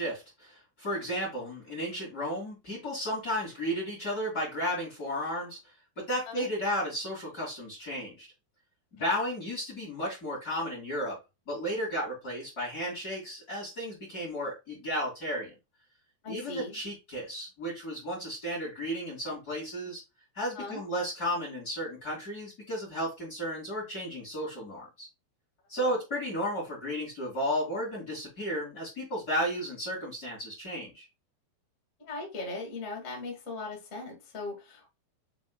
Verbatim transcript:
shift. For example, in ancient Rome, people sometimes greeted each other by grabbing forearms, but that faded out as social customs changed. Bowing used to be much more common in Europe, but later got replaced by handshakes as things became more egalitarian. I Even the see. cheek kiss, which was once a standard greeting in some places, has Huh? become less common in certain countries because of health concerns or changing social norms. So it's pretty normal for greetings to evolve or even disappear as people's values and circumstances change. Yeah, I get it. You know, that makes a lot of sense. So,